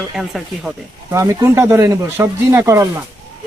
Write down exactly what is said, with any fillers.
Answer কি হবে? তো আমি কোনটা ধরে নেব, সবজি না করল্লা?